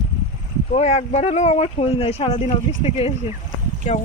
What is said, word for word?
ও একবার হলেও আমার খোঁজ নেয় সারাদিন অফিস থেকে এসে।